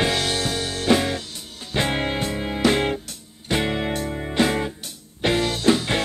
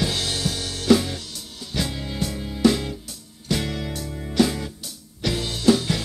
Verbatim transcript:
(no speech)